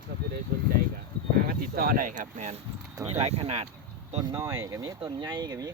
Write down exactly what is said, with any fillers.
ถ้าผู้ใดสนใจก็มาติดต่อได้ครับแมนมีหลายขนาดต้นน้อยก็มีต้นใหญ่ก็มี